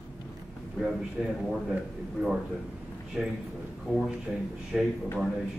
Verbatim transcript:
We understand, Lord, that if we are to change the course, change the shape of our nation,